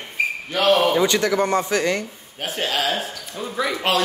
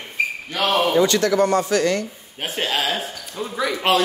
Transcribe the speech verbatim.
Yo. Yo, what you think about my fitting? That shit ass. It was great. Oh,